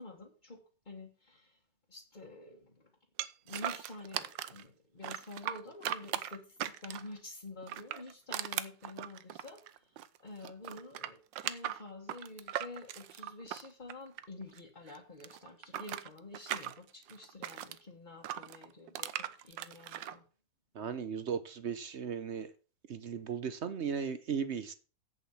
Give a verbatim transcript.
Çok hani işte yüz tane biraz fazla oldu ama böyle istatistik verme açısından diyorum. yüz tane öğretmen olduysa e, bunun en fazla yüzde otuz beşi falan ilgi alaka göstermiştir. Geri kalanı işini yapıp çıkmıştır yani. Kim ne yapıyor, ne ediyor diye çok ilgilenmiyor. Yani yüzde otuz beşini ilgili bulduysan yine iyi bir